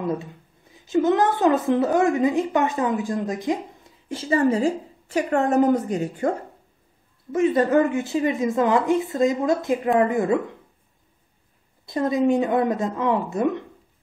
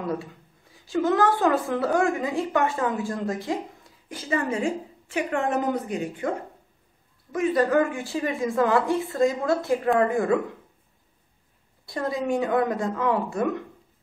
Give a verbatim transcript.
Anladım. Şimdi bundan sonrasında örgünün ilk başlangıcındaki işlemleri tekrarlamamız gerekiyor. Bu yüzden örgüyü çevirdiğim zaman ilk sırayı burada tekrarlıyorum. Kenar ilmeğini örmeden aldım.